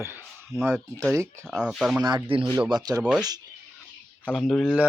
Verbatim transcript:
নয় তারিখ, তার মানে আট দিন হইল বাচ্চার বয়স। আলহামদুলিল্লাহ